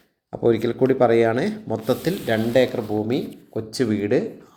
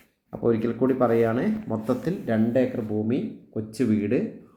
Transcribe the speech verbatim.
അപ്പോൾ ഒരിക്കൽ കൂടി പറയുകയാണ്, മൊത്തത്തിൽ രണ്ട് ഏക്കർ ഭൂമി, കൊച്ചു വീട്,